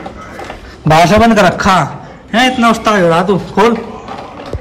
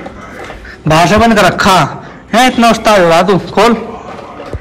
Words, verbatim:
बाहर से बंद कर रखा है, इतना उस्ताद हो रहा तू। खोल।